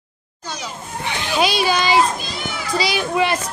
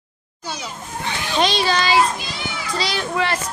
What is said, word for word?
Hey guys, today we're at